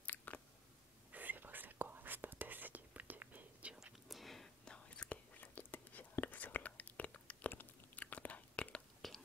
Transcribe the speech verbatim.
Se você gosta desse tipo de vídeo, não esqueça de deixar o seu like, like, like, like.